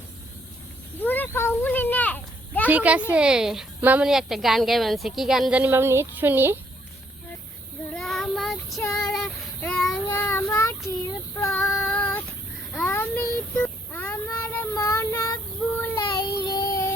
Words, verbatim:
ঠিক আছে মামনি একটা গান গাই বানছে কি গান জানি মামনি শুনি আমি তো আমার মন ভুলাই রে